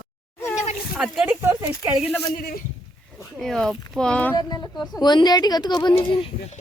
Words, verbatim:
ಹತ್ತು ಕಡೆಗೆ ತೋರಿಸಿ ಎಷ್ಟು ಕೆಳಗಿಂದ ಬಂದಿದ್ದೀವಿ. ಅಯ್ಯಪ್ಪ ಒಂದೇಟಿಗೆ ಹತ್ಕೊ ಬಂದಿದ್ದೀನಿ.